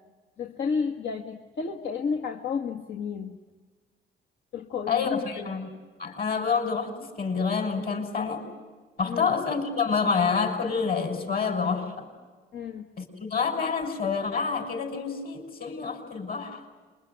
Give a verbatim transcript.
بتتكلم، يعني بتتكلم كأنك عارفاهم من سنين ايوه تلقائيين كده. فعلا. انا برضه رحت اسكندريه من كام سنه، رحتها مم. اصلا كذا مره، يعني انا كل شويه بروح. مم. اسكندريه فعلا شوارعها كده تمشي تشم ريحه البحر.